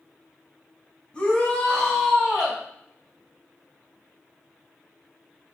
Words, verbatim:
(no speech)